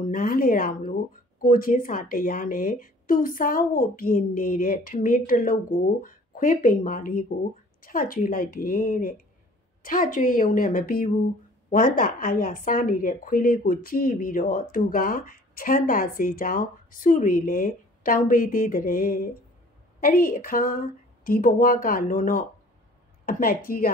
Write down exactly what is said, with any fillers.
နားလေတာမလို့ကိုချင်းစာတရားနဲ့သူစားဖို့ပြင်နေတဲ့ထမင်းတလုံးကိုခွေးပိန်မာလေးကိုချကျွေးလိုက်တယ်တဲ့ချကျွေးရုံနဲ့မပြီးဘူးဝမ်းသာအားရစားနေတဲ့ခွေးလေးကိုကြည့်ပြီးတော့သူကချမ်းသာစေကြောင်းစုတွေလည်းတောင်းပေးသေးတဲ့အဲ့ဒီအခါဒီဘဝကလွန်တော့အမှတ်ကြီးက